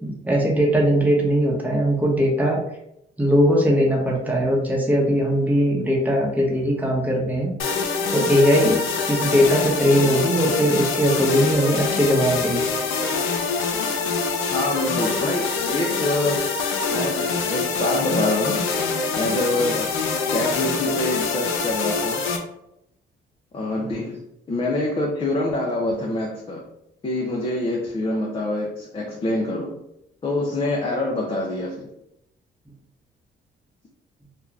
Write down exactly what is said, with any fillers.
ऐसे data generate नहीं होता है, हमको डेटा लोगों से लेना पड़ता है। और जैसे अभी हम भी डेटा के लिए ही काम कर रहे हैं, तो एआई इस डेटा पे ट्रेन होगी और फिर उसके अकॉर्डिंग हमें अच्छे जवाब देगी। हाँ बिल्कुल भाई। एक अ, मैं एक बात बता रहा हूँ। मैं जब चैट पे सर्च कर रहा था, अ, डी- मैंने एक थ्योरम डाला हुआ था मैथ्स का कि मुझे ये थ्योरम बताओ, एक्सप्लेन करो। तो उसने एरर बता दिया फिर।